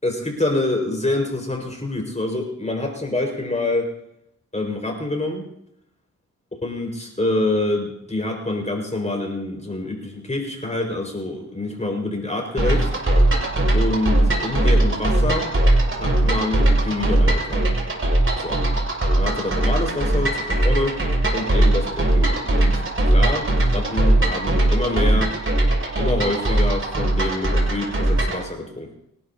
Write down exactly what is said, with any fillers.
Es gibt da eine sehr interessante Studie zu. Also man hat zum Beispiel mal ähm, Ratten genommen und äh, die hat man ganz normal in so einem üblichen Käfig gehalten, also nicht mal unbedingt artgerecht. Und in deren Wasser hat man Chemie reingetan. So, man hatte dann normales Wasser zur Kontrolle und eben das Problem. Und klar, Ratten haben immer mehr, immer häufiger von dem mit Öl versetzten Wasser getrunken.